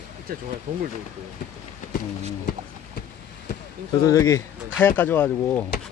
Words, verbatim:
진짜 좋아요. 동물도 있고. 음. 저도 저기 네. 카약 가져와가지고